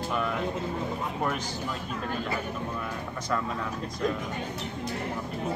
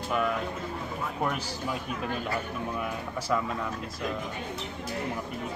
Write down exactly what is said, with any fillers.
Uh, of course, makikita niyo lahat ng mga nakasama namin sa mga Pinoy.